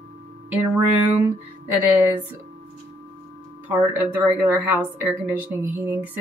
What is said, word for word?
in a room that is part of the regular house air conditioning and heating system.